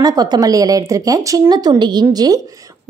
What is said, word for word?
நான் கொத்தமல்லி இலை எடுத்திருக்கேன், சின்ன துண்டு இஞ்சி,